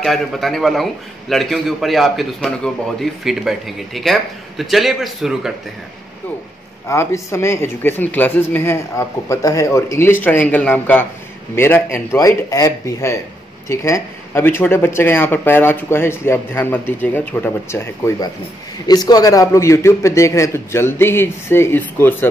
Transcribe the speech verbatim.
क्या जो बताने वाला हूँ लड़कियों के ऊपर या आपके दुश्मनों के ऊपर बहुत ही फिट बैठेंगे। ठीक है, तो चलिए फिर शुरू करते हैं। तो आप इस समय एजुकेशन क्लासेस में हैं, आपको पता है, और इंग्लिश ट्रायंगल नाम का मेरा एंड्रॉयड ऐप भी है। ठीक है, अभी छोटे बच्चे का यहाँ पर पैर आ चुका है, इसलिए आप ध्यान मत दीजिएगा, छोटा बच्चा है, कोई बात नहीं। इसको अगर आप लोग यूट्यूब पे देख रहे हैं तो जल्दी ही से इसको सब